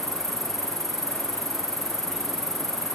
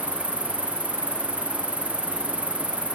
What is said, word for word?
(no speech)